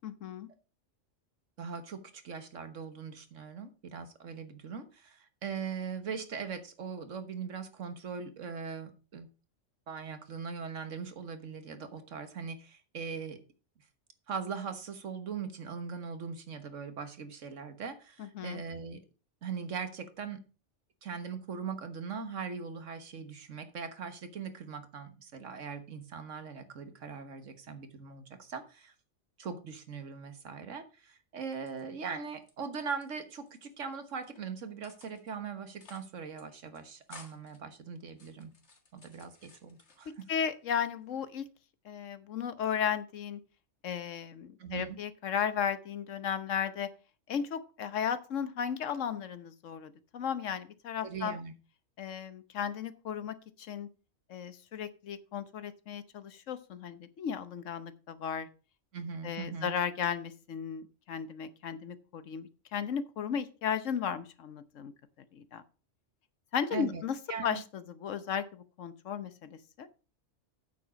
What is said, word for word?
Hı hı. Daha çok küçük yaşlarda olduğunu düşünüyorum. Biraz öyle bir durum. Eee, ve, işte, evet, o o beni biraz kontrol, eee, ı manyaklığına yönlendirmiş olabilir ya da o tarz. Hani, eee, fazla hassas olduğum için, alıngan olduğum için ya da, böyle, başka bir şeylerde, Hı hı. eee, hani, gerçekten kendimi korumak adına her yolu, her şeyi düşünmek veya karşıdakini de kırmaktan mesela eğer insanlarla alakalı bir karar vereceksem, bir durum olacaksa çok düşünüyorum vs. Eee, yani, o dönemde çok küçükken bunu fark etmedim. Tabii biraz terapi almaya başladıktan sonra yavaş yavaş anlamaya başladım diyebilirim. O da biraz geç oldu. Peki, yani, bu ilk, eee, bunu öğrendiğin, emm, Hı hı. terapiye karar verdiğin dönemlerde en çok, eee, hayatının hangi alanlarını zorladı? Tamam, yani, bir taraftan, Kariyer. emm, kendini korumak için, eee, sürekli kontrol etmeye çalışıyorsun. Hani, dedin ya, "Alınganlık da var, Hı hı. Hı eee, hı. zarar gelmesin kendime, kendimi koruyayım." Kendini koruma ihtiyacın varmış anladığım kadarıyla. Sence n Evet, nasıl yani başladı bu, özellikle bu kontrol meselesi?